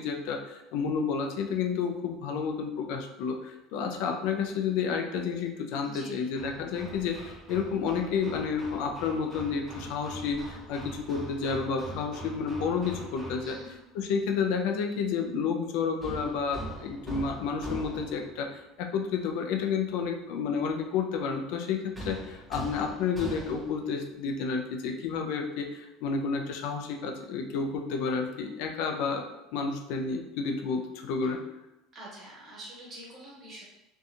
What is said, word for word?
যে একটা মনোবল আছে এটা কিন্তু খুব ভালো মতন প্রকাশ করলো। তো আচ্ছা আপনার কাছে যদি আরেকটা জিনিস একটু জানতে জি। চাই যে দেখা যায় কি যে এরকম অনেকেই মানে এরকম আপনার মতন যে একটু সাহসী আ কিছু করতে চায় বা সাহসী মানে বড় কিছু করতে চায়। তো সেই ক্ষেত্রে দেখা যায় কি যে লোক জড়ো করা বা একটু মা মানুষের মধ্যে যে একটা একত্রিত করা এটা কিন্তু অনেক মানে অনেকে করতে পারে না। তো সেই ক্ষেত্রে আপনি আপনার যদি একটা উপদেশ দিতেন আরকি যে কিভাবে আরকি মানে কোন একটা সাহসী কাজ এ কেউ করতে পারে আরকি একা বা মানুষদের নিয়ে যদি একটু বলতেন ছোট করে? আচ্ছা, আসলে যেকোনো বিষয়